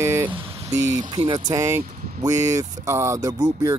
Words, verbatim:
the peanut tank with uh, the root beer